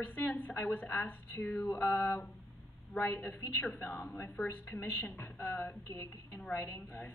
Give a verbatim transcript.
Since I was asked to uh, write a feature film, my first commissioned uh, gig in writing. Nice.